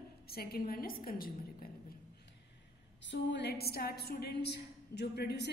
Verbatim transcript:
second one is consumer equilibrium. So let's start students. जो producer